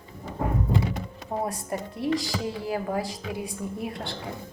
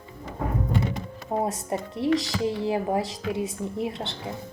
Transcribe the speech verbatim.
Ось такі ще є, бачите, різні іграшки.